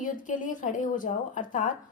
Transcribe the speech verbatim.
युद्ध के लिए खड़े हो जाओ, अर्थात